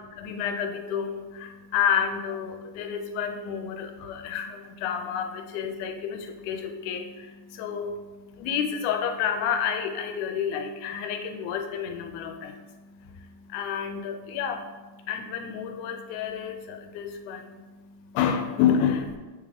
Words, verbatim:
Abhi Main Kabhi To, and uh, there is one more uh, drama which is like you know Chupke Chupke. So these sort of drama I I really like and I can watch them in number of times. And uh, yeah, and one more was there is uh, this one